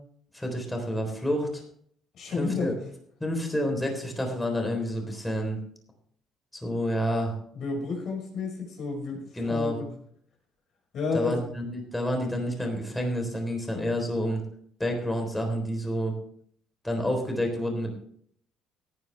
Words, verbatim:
vierte Staffel war Flucht, fünfte, fünfte und sechste Staffel waren dann irgendwie so ein bisschen so, ja. Überbrückungsmäßig, so wie. Genau. Ja. Da waren, die dann, da waren die dann nicht mehr im Gefängnis, dann ging es dann eher so um Background-Sachen, die so dann aufgedeckt wurden mit